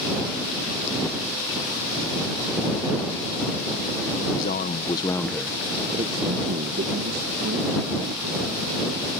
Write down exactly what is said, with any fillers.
His arm was round her.